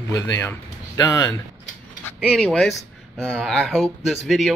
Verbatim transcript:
with them. Done. Anyways, uh, I hope this video